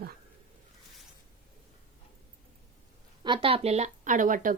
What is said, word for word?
आता आपल्याला आडवा टक